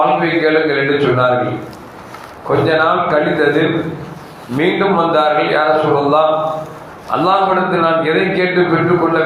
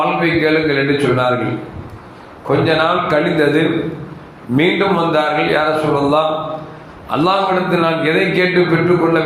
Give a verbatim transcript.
வாழ்வை கேளுங்கள் என்று சொன்னார்கள். கொஞ்ச நாள் கழிந்தது. மீண்டும் வந்தார்கள். யா ரசூலல்லாஹ், அல்லாஹ்விடத்தில் நான் எதை கேட்டு பெற்றுக்கொள்ள